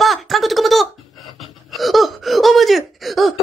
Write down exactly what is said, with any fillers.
爸，看看这么多。哦，哦，妈姐，啊。